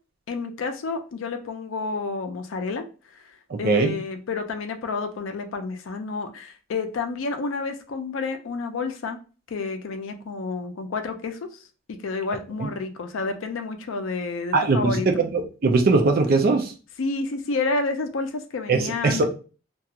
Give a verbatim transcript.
En mi caso, yo le pongo mozzarella, Ok. eh, pero también he probado ponerle parmesano. Eh, también una vez compré una bolsa que, que venía con, con cuatro quesos y quedó igual muy rico. O sea, depende mucho de, de Ah, tu ¿le pusiste favorito. cuatro, le pusiste los cuatro quesos? Sí, sí, sí, era de esas bolsas que Es, eso, venían.